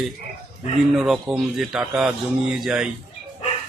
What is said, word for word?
বিভিন্ন রকম যে টাকা জমিয়ে যায়